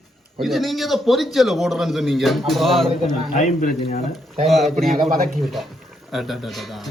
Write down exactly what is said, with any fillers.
இது நீங்க ஏதோ பொரிச்சல போடுறேன்னு சொன்னீங்க. டைம் பிரச்சனையால வதக்கி விட்டோம்.